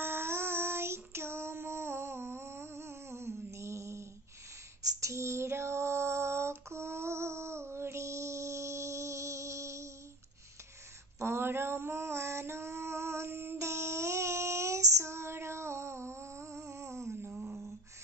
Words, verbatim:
মনে স্থির করি পরম আনন্দে